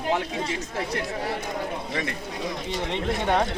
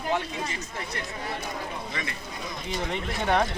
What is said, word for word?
వాళ్ళకి రండి.